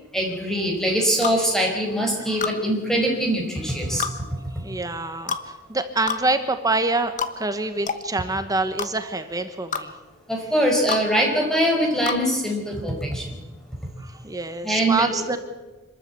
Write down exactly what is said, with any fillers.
Agreed. Like it's soft, slightly musky, but incredibly nutritious. Yeah, the unripe papaya curry with chana dal is a heaven for me. Of course, a ripe papaya with lime is simple perfection. Yes, And marks the